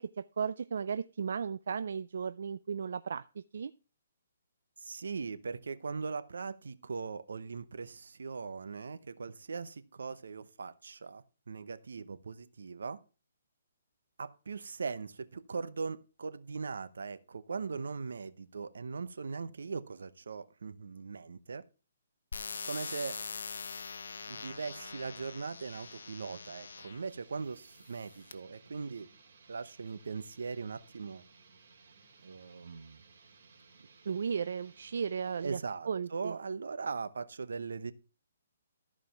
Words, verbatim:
che ti accorgi che magari ti manca nei giorni in cui non la pratichi? Sì, perché quando la pratico ho l'impressione che qualsiasi cosa io faccia, negativa o positiva, ha più senso, è più cordon coordinata, ecco. Quando non medito e non so neanche io cosa c'ho in mente, come se vivessi la giornata in autopilota, ecco. Invece quando s medito e quindi lascio i miei pensieri un attimo, uhm Fluire, uscire, a li Esatto, ascolti. allora faccio delle de